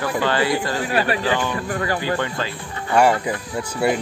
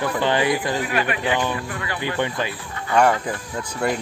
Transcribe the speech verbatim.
five, I will give it around three point five. Ah, okay. That's very nice.